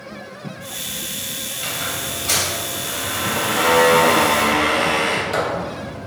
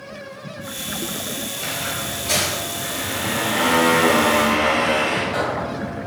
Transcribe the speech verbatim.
(no speech)